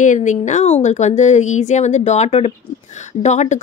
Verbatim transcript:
இருந்தீங்கன்னா உங்களுக்கு வந்து ஈஸியாக வந்து டாட்டோட டாட்டுக்கு